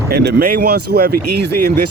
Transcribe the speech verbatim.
And the main ones who have it easy in this